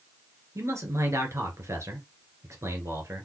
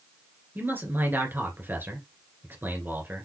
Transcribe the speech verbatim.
"You mustn't mind our talk, Professor," explained Walter.